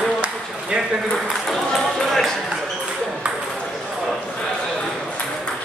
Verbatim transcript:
Nie, ten